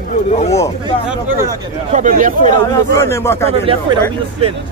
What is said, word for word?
Oh, probably afraid of wheel spin. Probably afraid of wheel spin.